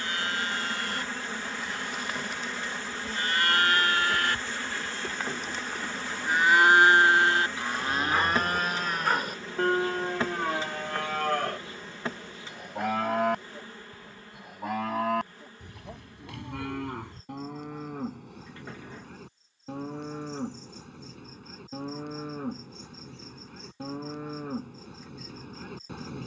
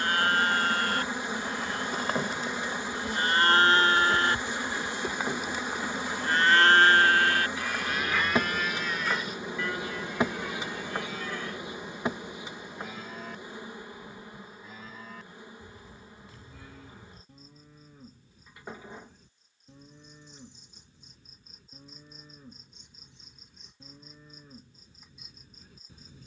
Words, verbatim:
(no speech)